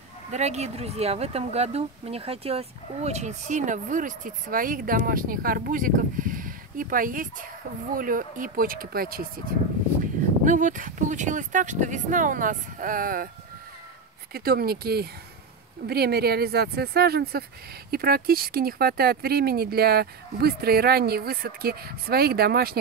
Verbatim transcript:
Дорогие друзья, в этом году мне хотелось очень сильно вырастить своих домашних арбузиков и поесть в волю, и почки почистить. Ну вот, получилось так, что весна у нас э, в питомнике время реализации саженцев, и практически не хватает времени для быстрой и ранней высадки своих домашних